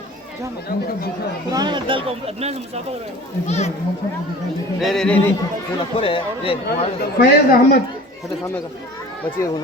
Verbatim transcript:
Faiz Ahmad